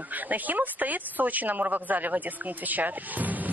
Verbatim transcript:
Нахимов стоит в Сочи на морвокзале в Одесском, отвечает.